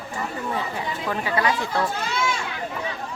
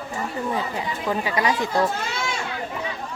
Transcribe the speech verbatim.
คือมืดแหละฝนกับกะลาสิตก